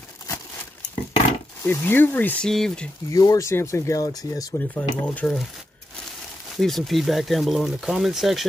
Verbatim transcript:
If you've received your Samsung Galaxy S twenty-five Ultra, leave some feedback down below in the comment section.